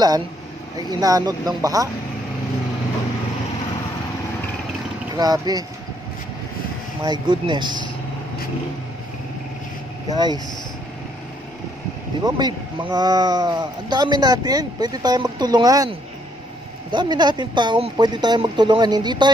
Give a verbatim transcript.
ay inanod ng baha. Grabe. My goodness. Guys. Di ba may mga ang dami natin, pwede tayo magtulungan. Ang dami natin taong pwede tayo magtulungan. Hindi tayo